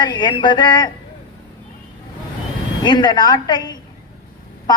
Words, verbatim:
என்பது இந்த நாட்டை